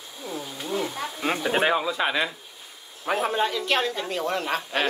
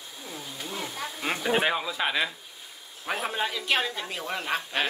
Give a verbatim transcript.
อืมเป็นจะได้ของรสชาตินะมันทำเวลาเอ็นแก้วนี่จะเหนียวนั่นนะ